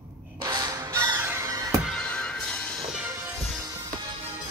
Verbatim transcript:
(no speech)